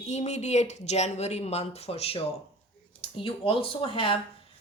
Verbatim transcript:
immediate January month for sure. You also have